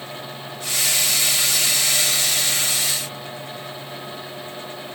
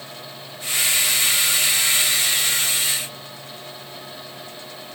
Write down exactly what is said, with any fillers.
(no speech)